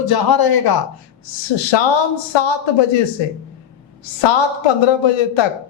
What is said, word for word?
जहाँ रहेगा शाम सात बजे से सात पंद्रह बजे तक